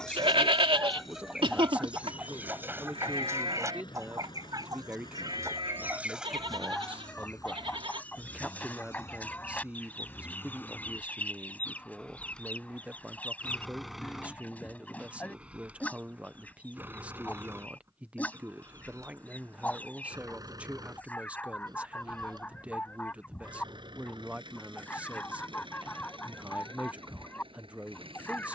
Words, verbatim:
Most of them have surgery. So one of those meals I did have, to be very candid, was leg pit marks on the ground. As a captain, I began to perceive what was pretty obvious to me before, namely that by dropping the boat to the extreme end of the vessel, where it hung like the P on a steel yard, he did good. The like known her also of the two aftermost guns hanging over the dead wood of the vessel were in like manner serviceable. We hired a motor car and drove at full